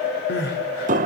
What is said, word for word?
(no speech)